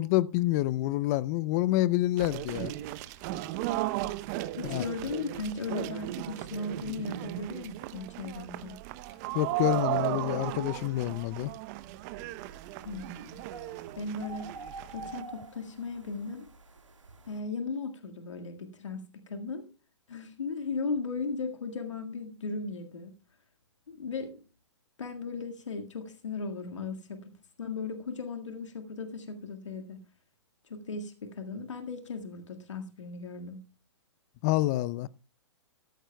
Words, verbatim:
Burada bilmiyorum vururlar mı? Vurmayabilirlerdi ya. Yok görmedim, öyle bir arkadaşım da olmadı. Ben böyle geçen top taşımaya bindim. Ee, yanıma oturdu böyle bir trans bir kadın. Yol boyunca kocaman bir dürüm yedi. Ve ben böyle şey çok sinir olurum ağız şapırtısına. Böyle kocaman dürüm şapırdata şapırdata yedi. Çok değişik bir kadın. Ben de ilk kez burada trans birini gördüm. Allah Allah.